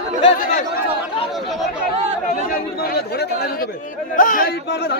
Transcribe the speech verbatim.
ধরে